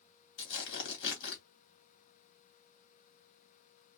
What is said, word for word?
(no speech)